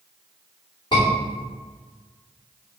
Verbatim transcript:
(no speech)